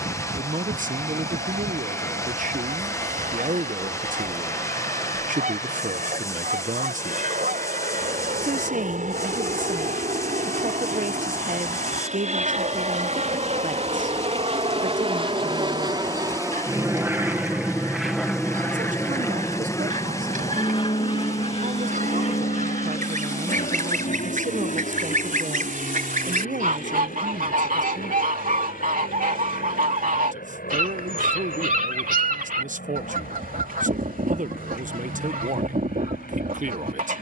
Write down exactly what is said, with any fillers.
It might have seemed a little humiliating that she, the elder of the two women, should be the first to make advances. So saying, he entered the saloon. The culprit raised his head, gave the shepherd an indifferent glance, but did not put on the word. Such a comment was quite possible. Almost all of it was part of a man endowed with considerable strength of will, and realizing that he meant to thoroughly fill the air with past misfortune, so other girls may take warning. Keep clear of it.